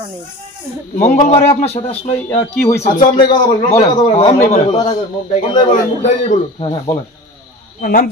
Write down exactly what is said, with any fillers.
মঙ্গলবারে আপনার সাথে আসলে কি হয়েছিল? আচ্ছা আপনি কথা বলেন, কথা বলেন, কথা বলেন, মুখ ডাইকে বলুন। হ্যাঁ হ্যাঁ বলেন। নাম